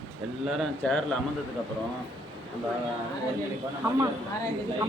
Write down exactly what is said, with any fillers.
எல்லாரும் சேர்ல அமர்ந்ததுக்கு அப்புறம் அந்த